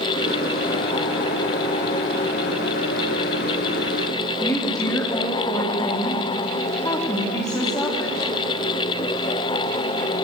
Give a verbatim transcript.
dear old Ford lady, how can you be so selfish?